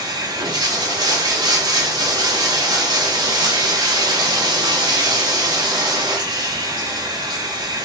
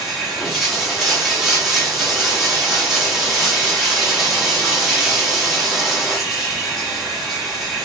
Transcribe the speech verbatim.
(no speech)